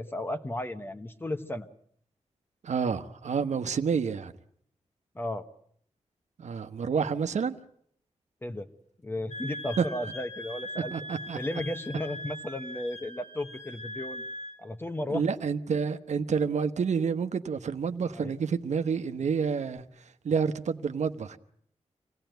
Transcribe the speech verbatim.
في اوقات معينه، يعني مش طول السنه. اه اه موسمية يعني. اه. اه مروحة مثلا. ايه ده؟ إيه، جبتها بسرعه ازاي كده ولا سالتك؟ ليه ما جاش في دماغك مثلا اللابتوب، تلفزيون؟ على طول مروحه. لا انت انت لما قلت لي ليه ممكن تبقى في المطبخ، فانا ايوه. جه في دماغي ان هي ليها ارتباط بالمطبخ.